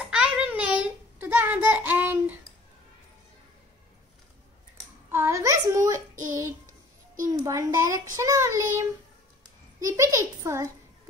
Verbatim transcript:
iron nail to the other end. Always move it in one direction only. Repeat it for